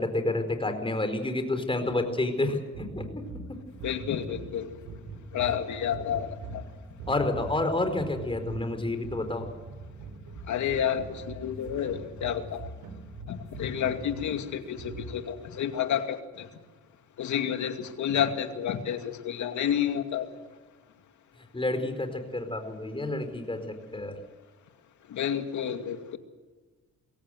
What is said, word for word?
करते करते काटने वाली, क्योंकि तो उस टाइम तो बच्चे ही थे। बिल्कुल बिल्कुल, बड़ा अभी आता था। और बताओ, और और क्या क्या किया तुमने, मुझे ये भी तो बताओ। अरे यार कुछ नहीं, जो है क्या बताओ, एक लड़की थी उसके पीछे पीछे तो ऐसे ही भागा करते थे, उसी की वजह से स्कूल जाते थे, बाकी ऐसे स्कूल जाने नहीं होता। लड़की का चक्कर बाबू भैया, लड़की का चक्कर। बिल्कुल बिल्कुल।